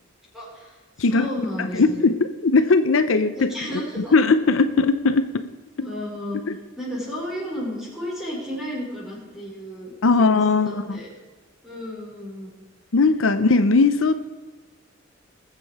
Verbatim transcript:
気がそうなんですね。ななんか言ってた。ああ、なんかそういうのも聞こえちゃいけないのかなっていう気がしたのああ、で。うんうんうん。なんかね、瞑想